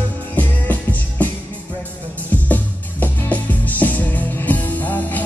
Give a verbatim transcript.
(no speech)